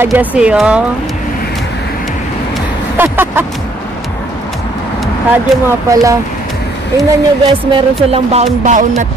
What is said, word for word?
안녕하세요. Radyo nga pala. Tingnan nyo guys, meron silang baon-baon na